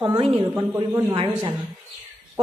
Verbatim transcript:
সময় নিৰূপণ কৰিব নোৱাৰো জানো